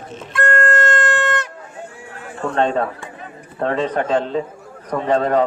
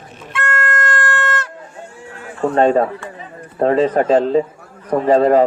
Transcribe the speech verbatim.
पुन्हा एकदा third add साठी आलेले समजावे